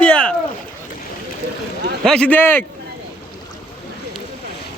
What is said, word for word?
দিয়া। হ্যাঁ সিদ্দিক